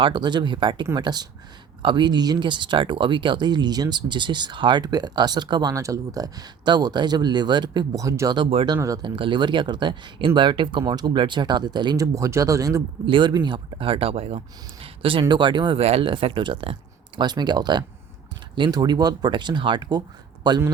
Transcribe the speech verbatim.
Start होता है जब हेपेटिक मेटास। अब ये लीजन कैसे स्टार्ट हो, अभी क्या होता है, ये लीजन्स जैसे हार्ट पे असर कब आना चालू होता है, तब होता है जब लिवर पे बहुत ज़्यादा बर्डन हो जाता है इनका। लिवर क्या करता है, इन बायोएक्टिव कंपाउंड्स को ब्लड से हटा देता है, लेकिन जब बहुत ज़्यादा हो जाएंगे तो लिवर भी नहीं हटा पाएगा, तो इस एंडोकार्डियम में वेल इफेक्ट हो जाता है। और इसमें क्या होता है, लेकिन थोड़ी बहुत प्रोटेक्शन हार्ट को पल्मोनरी